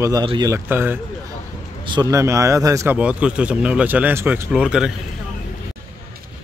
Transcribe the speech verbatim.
बाज़ार ये लगता है, सुनने में आया था इसका बहुत कुछ, तो हमने बोला चलें इसको एक्सप्लोर करें।